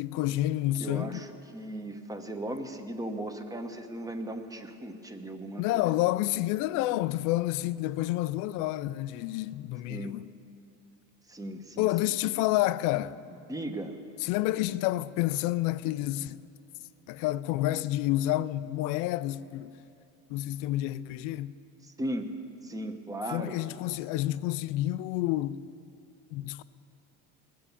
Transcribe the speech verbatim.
glicogênio no sangue. Eu acho que fazer logo em seguida o almoço, cara, não sei se não vai me dar um tilt ali, alguma coisa. Não, logo em seguida não. Tô falando assim, depois de umas duas horas, né? De, de- no mínimo. Sim, sim, sim, Pô, deixa eu sim. te falar, cara. Diga. Você lembra que a gente tava pensando naqueles, aquela conversa de usar um- moedas para o sistema de R P G? Sim, sim, Você lembra que a gente, claro. consi- a gente conseguiu